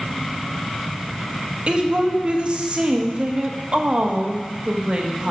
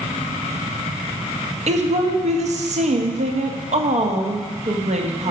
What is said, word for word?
It won't be the same for all the way